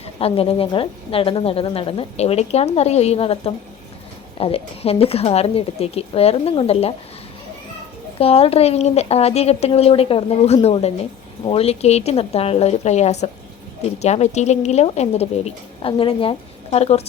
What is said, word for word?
അങ്ങനെ ഞങ്ങൾ നടന്ന് നടന്ന് നടന്ന് എവിടേക്കാണെന്നറിയോ ഈ നടത്തം? അതെ, എൻ്റെ കാറിൻ്റെ അടുത്തേക്ക്. വേറൊന്നും കൊണ്ടല്ല, കാർ ഡ്രൈവിങ്ങിൻ്റെ ആദ്യഘട്ടങ്ങളിലൂടെ കടന്നു പോകുന്നതുകൊണ്ട് തന്നെ മുകളിൽ കയറ്റി നിർത്താനുള്ള ഒരു പ്രയാസം. തിരിക്കാൻ പറ്റിയില്ലെങ്കിലോ എന്നൊരു പേടി. അങ്ങനെ ഞാൻ കാർ കുറച്ച്